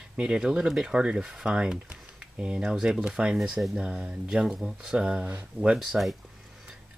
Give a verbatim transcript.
made it a little bit harder to find. And I was able to find this at uh, Jungle's uh, website.